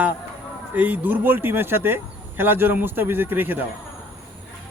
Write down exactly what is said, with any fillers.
এই দুর্বল টিমের সাথে খেলার জন্য মুস্তাফিজকে রেখে দেওয়া।